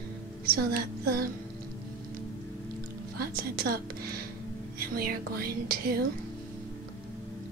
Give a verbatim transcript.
so that the flat side's up, and we are going to